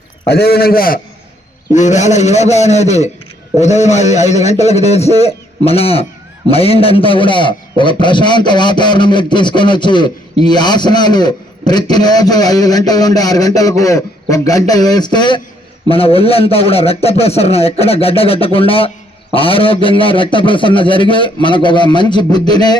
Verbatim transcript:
అదేవిధంగా ఈవేళ యోగా అనేది ఉదయం ఐదు గంటలకు తెలిసి మన మైండ్ అంతా కూడా ఒక ప్రశాంత వాతావరణంలోకి తీసుకొని వచ్చి ఈ ఆసనాలు ప్రతిరోజు ఐదు గంటల నుండి ఆరు గంటలకు ఒక గంట వేస్తే మన ఒళ్ళంతా కూడా రక్త ప్రసరణ ఎక్కడ గడ్డ కట్టకుండా ఆరోగ్యంగా రక్త ప్రసరణ జరిగి మనకు ఒక మంచి బుద్ధిని